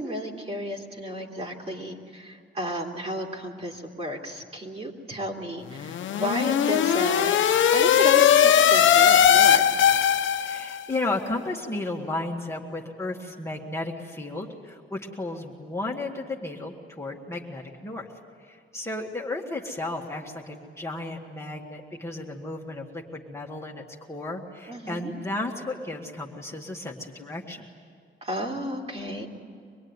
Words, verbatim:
I'm really curious to know exactly um, how a compass works. Can you tell me why does uh, why does it always point to the nor- north? You know, a compass needle lines up with Earth's magnetic field, which pulls one end of the needle toward magnetic north. So the Earth itself acts like a giant magnet because of the movement of liquid metal in its core, Mm-hmm. and that's what gives compasses a sense of direction. Oh, okay.